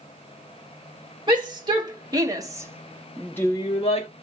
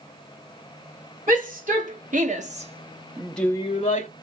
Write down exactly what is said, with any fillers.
Mister Penis, do you like